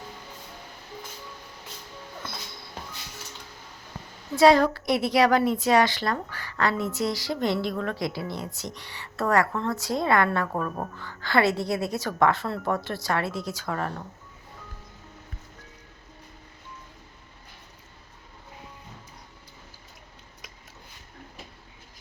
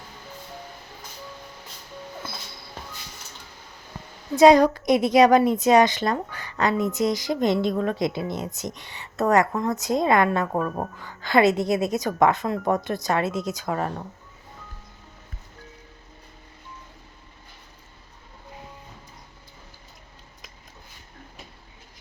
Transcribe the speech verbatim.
যাই হোক, এদিকে আবার নিচে আসলাম, আর নিচে এসে ভেন্ডিগুলো কেটে নিয়েছি। তো এখন হচ্ছে রান্না করব। আর এদিকে দেখেছো বাসনপত্র চারিদিকে ছড়ানো।